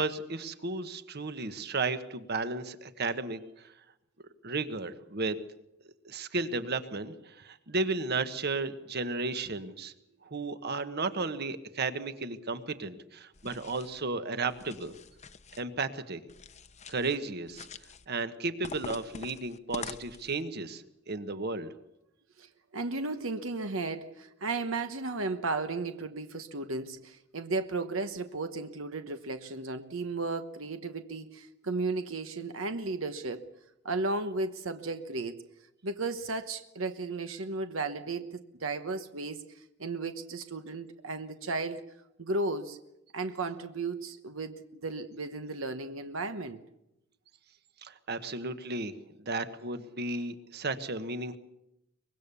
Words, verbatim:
Because if schools truly strive to balance academic rigor with skill development, they will nurture generations who are not only academically competent but also adaptable, empathetic, courageous, and capable of leading positive changes in the world. And you know, thinking ahead, I imagine how empowering it would be for students if their progress reports included reflections on teamwork, creativity, communication, and leadership, along with subject grades, because such recognition would validate the diverse ways in which the student and the child grows and contributes with the, within the learning environment. Absolutely, that would be such a meaningful